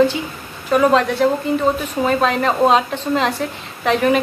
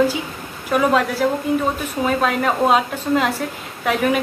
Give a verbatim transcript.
বলছি চলো বাজার যাবো, কিন্তু ও তো সময় পায় না, ও আটটার সময় আসে, তাই জন্য